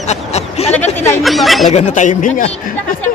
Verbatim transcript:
Talagang tiniming mo. Talagang na timing ah.